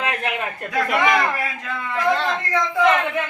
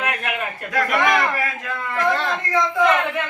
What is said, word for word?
Jangan, jangan.